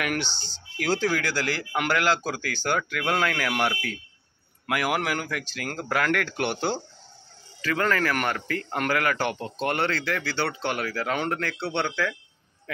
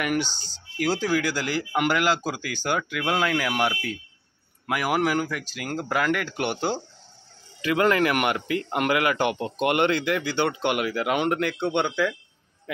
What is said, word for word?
Friends, ಇವತ್ತು ವಿಡಿಯೋದಲ್ಲಿ umbrella kurtis triple nine M R P my own manufacturing branded cloth triple nine M R P umbrella top. Collar ಇದೆ, without collar ಇದೆ, round neck ಬರುತ್ತೆ.